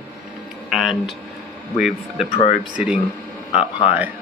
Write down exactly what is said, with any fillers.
and with the probe sitting up high.